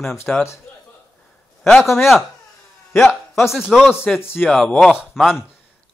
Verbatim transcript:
am Start. Ja, komm her. Ja, was ist los jetzt hier? Boah, Mann.